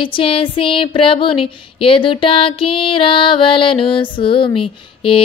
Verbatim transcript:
చేసి ప్రభుని ఎదుటాకి రావలను సుమి.